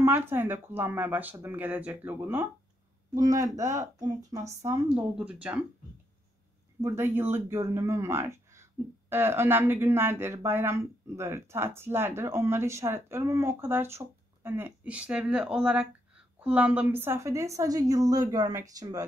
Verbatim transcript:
Mart ayında kullanmaya başladım Gelecek logunu. Bunları da unutmazsam dolduracağım. Burada yıllık görünümüm var. Ee, önemli günlerdir, bayramdır, tatillerdir. Onları işaretliyorum ama o kadar çok hani işlevli olarak kullandığım bir sayfa değil. Sadece yıllığı görmek için böyle